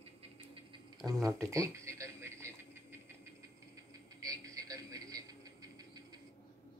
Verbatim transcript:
I am not taking.